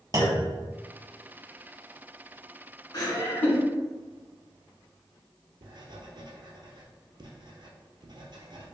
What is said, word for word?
(no speech)